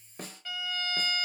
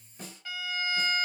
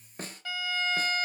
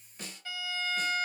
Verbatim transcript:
(no speech)